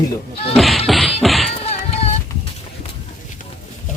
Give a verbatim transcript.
ছিল।